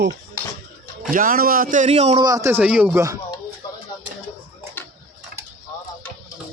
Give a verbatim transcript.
ਜਾਣ ਵਾਸਤੇ ਨਹੀਂ, ਆਉਣ ਵਾਸਤੇ ਸਹੀ ਹੋਊਗਾ।